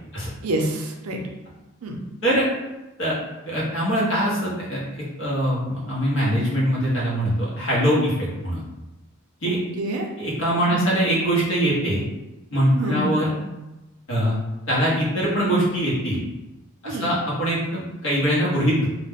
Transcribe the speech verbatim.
असं. Yes. Right. हं. तर अ, अ, त्यामुळे काय असतं ते एक अ, आम्ही मॅनेजमेंटमध्ये त्याला म्हणतो हॅलो इफेक्ट म्हणून, की ओके. एका माणसाला एक गोष्ट येते हं. म्हटल्यावर अ, त्याला इतर पण गोष्टी येतील, हं. असं आपण एक काही वेळेला गृहीत धरतो.